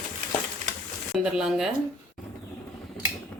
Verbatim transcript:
வந்துடலாங்க.